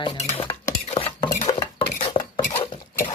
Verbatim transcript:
นะแม่